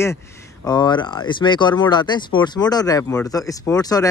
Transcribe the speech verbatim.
है। और इसमें एक और मोड आता है स्पोर्ट्स मोड और रैप मोड। तो स्पोर्ट्स और